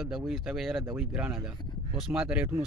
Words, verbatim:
દવાઈ તમે યાર દવાઈ ગ્રાના હતા ઉસ્માત રેઠનું